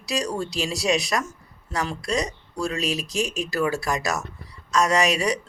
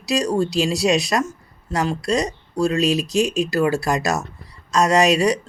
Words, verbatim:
Light ഊറ്റിയതിന് ശേഷം നമുക്ക് ഉരുളിയിലേക്ക് ഇട്ട് കൊടുക്കാം കേട്ടോ. അതായത്